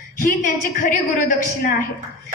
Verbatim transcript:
ही त्यांची खरी गुरुदक्षिणा आहे.